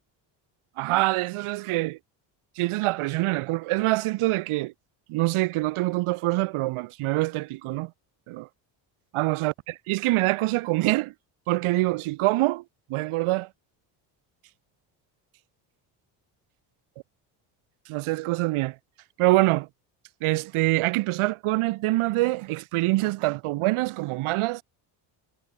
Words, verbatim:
Ajá, de esas veces que sientes la presión en el cuerpo. Es más, siento de que, no sé, que no tengo tanta fuerza, pero me, pues, me veo estético, ¿no? Pero, vamos a ver. Y es que me da cosa comer, porque digo, si como, voy a engordar. No sé, es cosa mía. Pero bueno, este, hay que empezar con el tema de experiencias tanto buenas como malas